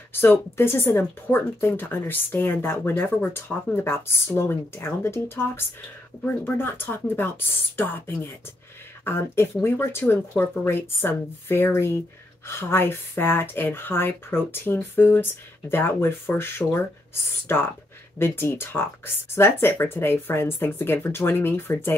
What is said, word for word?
So this is an important thing to understand, that whenever we're talking about slowing down the detox, we're, we're not talking about stopping it. Um, if we were to incorporate some very high fat and high protein foods, that would for sure stop the detox. So that's it for today, friends. Thanks again for joining me for day